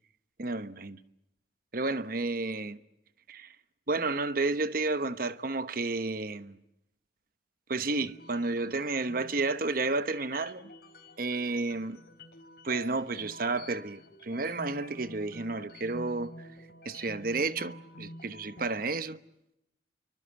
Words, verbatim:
Sí, no me imagino. Pero bueno, eh, bueno, no, entonces yo te iba a contar como que, pues sí, cuando yo terminé el bachillerato, ya iba a terminarlo, eh, pues no, pues yo estaba perdido. Primero imagínate que yo dije, no, yo quiero estudiar derecho, pues, que yo soy para eso.